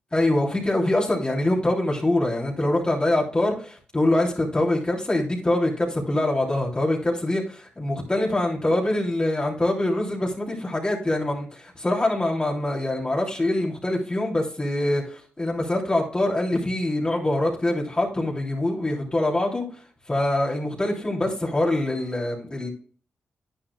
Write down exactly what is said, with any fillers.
ايوه، وفي كده، وفي اصلا يعني ليهم توابل مشهوره. يعني انت لو رحت عند اي عطار تقول له عايز توابل الكبسه، يديك توابل الكبسه كلها على بعضها. توابل الكبسه دي مختلفه عن توابل ال... عن توابل الرز البسمتي في حاجات يعني. ما... صراحه انا ما... ما... ما- يعني ما اعرفش ايه المختلف فيهم، بس آه، لما سالت العطار قال لي في نوع بهارات كده بيتحط، هم بيجيبوه وبيحطوه على بعضه. فالمختلف فيهم بس حوار ال... ال...